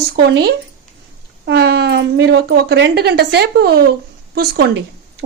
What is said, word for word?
పూసుకొని మీరు ఒక ఒక రెండు గంటల సేపు పూసుకోండి.